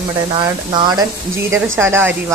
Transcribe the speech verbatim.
നമ്മുടെ നാടൻ ജീരകശാല അരി